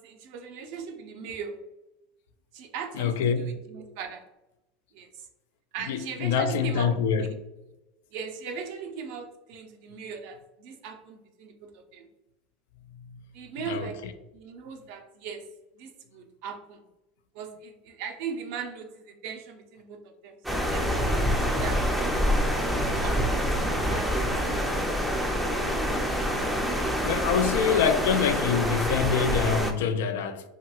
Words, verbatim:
She was in a relationship with the mayor. She had things to do with Okay. Jimmy's father. Yes. And she Ye- In that eventually same came time out period. clean. Yes, she eventually came out clean to the mayor that this happened between the both of them. The mayor's like Okay. he knows that yes, this would happen. Because it, it, I think the man noticed the tension between the both of them. So he said they are not going to be But I would say, like just like you defended um, Georgia, that